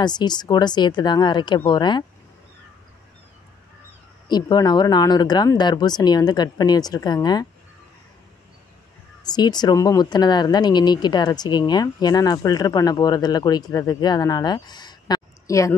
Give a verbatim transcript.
Seeds கூட சேர்த்து தாங்க அரைக்க போகிறேன். இப்போ நான் ஒரு நானூறு கிராம் தர்பூசணியை வந்து கட் பண்ணி வச்சுருக்கேங்க. சீட்ஸ் ரொம்ப முத்தினதாக இருந்தால் நீங்கள் நீக்கிட்டு அரைச்சிக்கிங்க. ஏன்னா நான் ஃபில்ட்ரு பண்ண போகிறதில்ல குடிக்கிறதுக்கு, அதனால் நான்